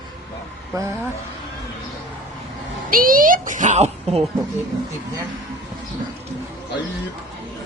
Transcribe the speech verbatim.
ป้าตี๊บขาวติดแค่